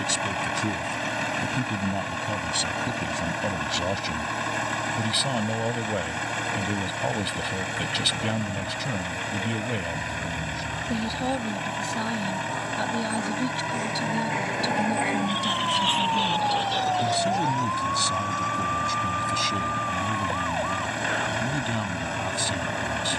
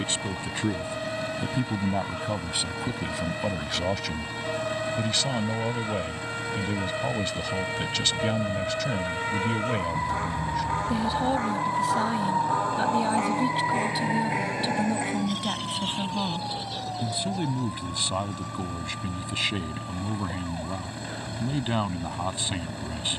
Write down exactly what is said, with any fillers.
spoke the truth. The people do not recover so quickly from utter exhaustion. But he saw no other way, and there was always the hope that just beyond the next turn would be a way out of the range. They had heard not of the sighing, that the eyes of each called to the other to the look from the depths of her heart. And so they moved to the side of the gorge beneath the shade of an overhanging rock, and lay down in the hot sand grass.